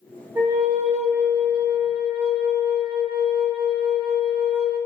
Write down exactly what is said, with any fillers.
(no speech)